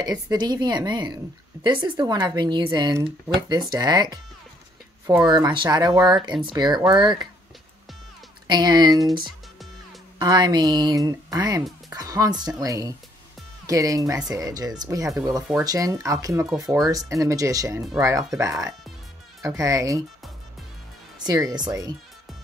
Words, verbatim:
It's the Deviant Moon. This is the one I've been using with this deck for my shadow work and spirit work. And I mean, I am constantly getting messages. We have the Wheel of Fortune, Alchemical Force, and the Magician right off the bat. Okay? Seriously.